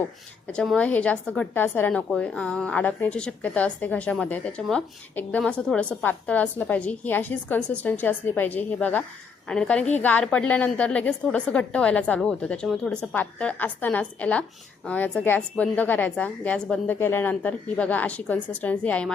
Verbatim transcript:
त्याच्यामुळे हे जास्त घट्ट असायला नको आहे, अडकण्याची शक्यता असते घशामध्ये. त्याच्यामुळं एकदम असं थोडंसं पातळ असलं पाहिजे. ही अशीच कन्सिस्टन्सी असली पाहिजे. हे बघा, आणि कारण की हे गार पडल्यानंतर लगेच थोडंसं घट्ट व्हायला चालू होतं. त्याच्यामुळे थोडंसं पातळ असतानाच याला याचा गॅस बंद करायचा. गॅस बंद केल्यानंतर ही बघा अशी कन्सिस्टन्सी आहे.